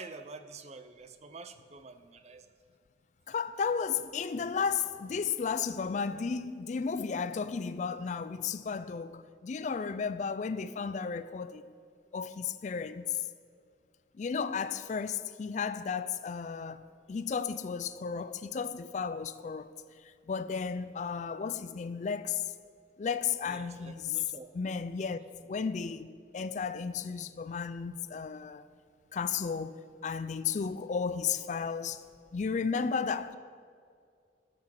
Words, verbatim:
heard about this one. The Superman should become an humanizer. Ca- That was in the last this last Superman, the the movie I'm talking about now with Superdog. Do you not remember when they found that recording of his parents? You know, at first he had that. Uh, he thought it was corrupt. He thought the file was corrupt, but then uh, what's his name? Lex, Lex and Yes, like his Luthor. men. Yes, when they entered into Superman's uh, castle and they took all his files. You remember that